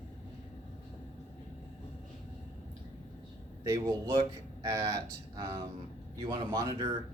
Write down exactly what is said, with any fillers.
They will look at, um, you want to monitor